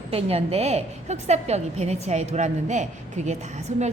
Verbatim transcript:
백 년대에 흑사병이 베네치아에 돌았는데 그게 다 소멸